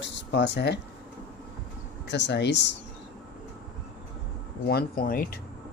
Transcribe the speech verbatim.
पास है exercise one point